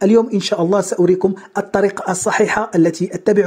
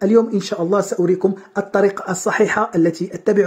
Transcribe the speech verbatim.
اليوم إن شاء الله سأريكم الطريقة الصحيحة التي أتبع